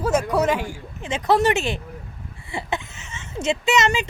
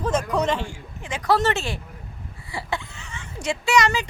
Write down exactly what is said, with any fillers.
देखो ना देखो तो टे जिते आम